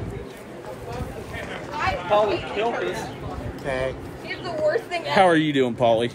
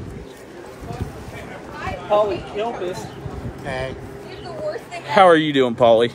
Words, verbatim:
Polly Kelpis. Hey. You're the worst thing ever. How are you doing, Polly?